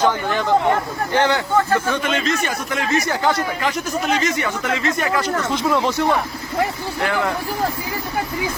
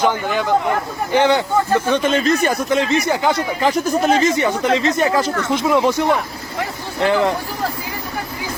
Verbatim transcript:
Ewe, це телевізія, це телевізія, кажете, кажете, це телевізія, це телевізія, кажете, служба возила. Служба возила,